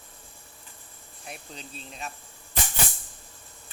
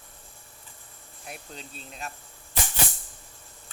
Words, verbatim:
ใช้ปืนยิงนะครับ